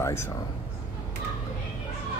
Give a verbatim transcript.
ice on.